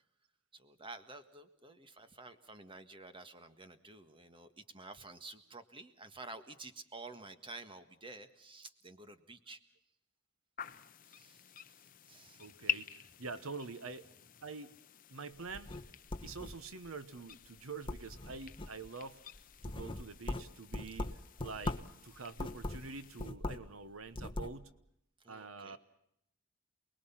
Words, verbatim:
So that, that, that- that- if I find if I'm in Nigeria, that's what I'm gonna do. You know, eat my afang soup properly. In fact, I'll eat it all my time. I'll be there. Then go to the beach. Okay. Yeah, totally. I, I, my plan is also similar to, to yours because I, I love to go to the beach to be like to have the opportunity to I don't know rent a boat, uh, Okay.